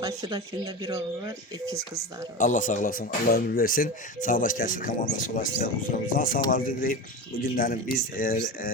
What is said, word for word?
Karşıdakinde bir oğlu var, ikiz kızlar var. Allah sağ olasın, Allah ömür versin. Sağdaş Təhsil komandası olarsa huzurumuzdan sağlar dileyip bugünlerin biz e, e,